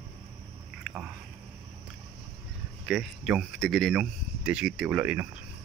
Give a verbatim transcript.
Ah. Okay, jom kita pergi Linung. Kita cerita pula Linung.